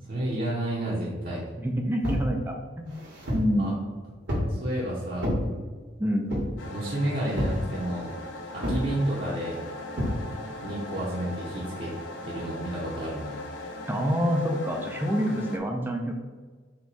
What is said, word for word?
それいらないな、絶対。いらないか。うん、あ、そういえばさ、うん、星メガネじゃなくても空き瓶とかで日光集めて火つけてるの見たことある。ああ、そっか。じゃあ漂流物でワンチャン